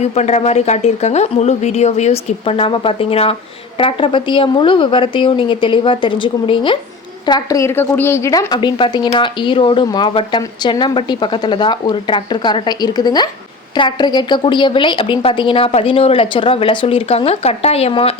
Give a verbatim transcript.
View பண்ணுற மாதிரி காட்டியிருக்காங்க. முழு வீடியோவையும் ஸ்கிப் பண்ணாமல் பார்த்தீங்கன்னா டிராக்டரை பற்றிய முழு விவரத்தையும் நீங்கள் தெளிவாக தெரிஞ்சுக்க முடியுங்க. டிராக்டர் இருக்கக்கூடிய இடம் அப்படின்னு பார்த்தீங்கன்னா ஈரோடு மாவட்டம் சென்னம்பட்டி பக்கத்தில் தான் ஒரு டிராக்டர் கரெக்டாக இருக்குதுங்க. டிராக்டர் கேட்கக்கூடிய விலை அப்படின்னு பார்த்தீங்கன்னா பதினோரு லட்ச ரூபா விலை சொல்லியிருக்காங்க. கட்டாயமாக